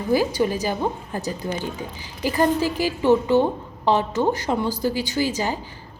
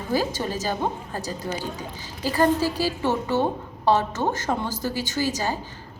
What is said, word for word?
হয়ে চলে যাব হাজারদুয়ারিতে। এখান থেকে টোটো, অটো সমস্ত কিছুই যায়।